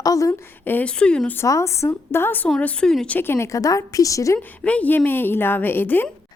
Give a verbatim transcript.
alın, e, suyunu salsın. Daha sonra suyunu çekene kadar pişirin ve yemeğe ilave edin.